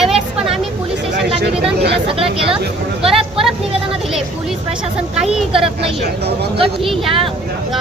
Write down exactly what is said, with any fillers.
त्यावेळेस पण आम्ही पोलीस स्टेशनला निवेदन दिलं, सगळं केलं, परत परत निवेदन दिले. पोलीस प्रशासन काहीही करत नाहीये. कधी ह्या